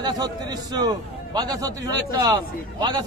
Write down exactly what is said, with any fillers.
ছত্রিশশো বাজার ছত্রিশশো একটা বাজার